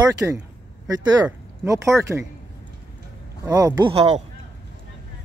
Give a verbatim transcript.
Parking right there. No parking. Oh, boo-hoo.